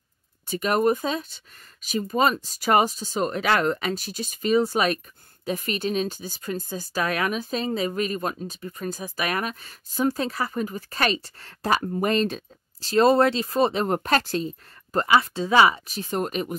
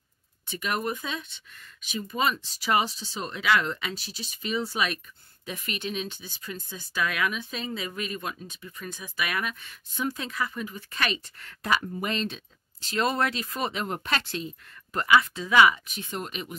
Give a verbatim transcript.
to go with it. She wants Charles to sort it out, and she just feels like they're feeding into this Princess Diana thing. They're really wanting to be Princess Diana. Something happened with Kate that made, she already thought they were petty, but after that she thought it was